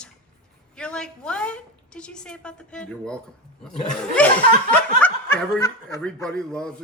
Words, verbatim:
You're like, what did you say about the pen? You're welcome. That's Every everybody loves